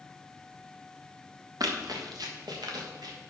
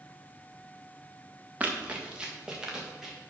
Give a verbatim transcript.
(no speech)